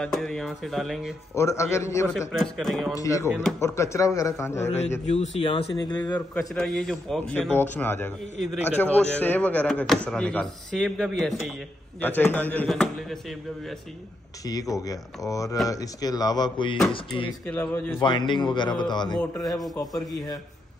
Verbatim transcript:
यहाँ से डालेंगे और अगर ये, ये प्रेस करेंगे ऑन करके ना, और कचरा वगैरह कहाँ जाएगा? ये जूस यहाँ से निकलेगा और कचरा ये जो बॉक्स है बॉक्स में आ जाएगा इधर। अच्छा वो सेब वगैरह का किस तरह निकाल? सेब का भी ऐसे ही है। अच्छा निकलेगा सेब का भी ऐसे ही है। ठीक हो गया। और इसके अलावा कोई इसकी इसके अलावा जो वाइंडिंग वगैरह बता दें। मोटर है वो कॉपर की है,